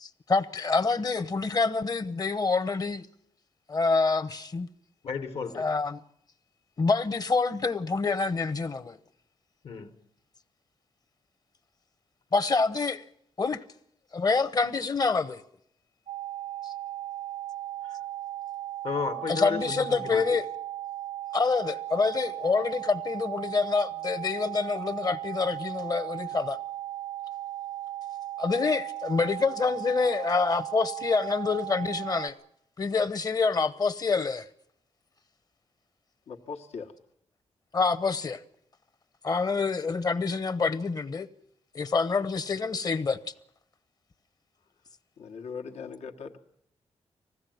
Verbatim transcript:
Cut അതായത് പുള്ളിക്കാരനത് ദൈവം already by default by default പുള്ളി അങ്ങനെ ജനിച്ചിരുന്നത്. പക്ഷെ അത് ഒരു റെയർ കണ്ടീഷനാണത്. കണ്ടീഷന്റെ പേര് അതെ അതെ അതായത് ഓൾറെഡി കട്ട് ചെയ്ത് പുള്ളിക്കാരന ദൈവം തന്നെ ഉള്ളിന്ന് കട്ട് ചെയ്ത് ഇറക്കി എന്നുള്ള ഒരു കഥ. അതിന് മെഡിക്കൽ സയൻസിന് അപ്പോസ്റ്റി അങ്ങനത്തെ ഒരു കണ്ടീഷനാണ്. പി ജി അത് ശരിയാണോ? അപ്പോസ്റ്റി അല്ലേ? ആ അപ്പോസ്റ്റിയ അങ്ങനെ ഒരു കണ്ടീഷൻ ഞാൻ പഠിച്ചിട്ടുണ്ട്. If I am not mistaken same that.